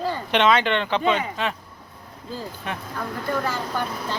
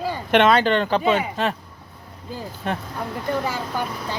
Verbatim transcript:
சரி வாங்கிட்டு வரேன் கப்பை. ஆ அவங்ககிட்ட ஒரு